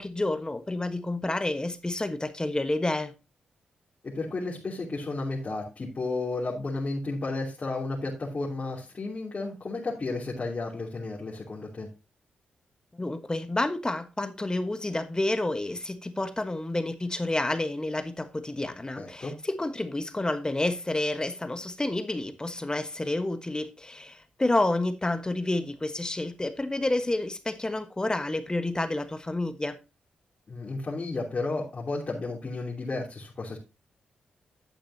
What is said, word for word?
Qualche giorno prima di comprare spesso aiuta a chiarire le idee. E per quelle spese che sono a metà, tipo l'abbonamento in palestra a una piattaforma streaming, come capire se tagliarle o tenerle secondo te? Dunque, valuta quanto le usi davvero e se ti portano un beneficio reale nella vita quotidiana. Certo. Se contribuiscono al benessere e restano sostenibili, possono essere utili. Però ogni tanto rivedi queste scelte per vedere se rispecchiano ancora le priorità della tua famiglia. Mm, In famiglia però a volte abbiamo opinioni diverse su cosa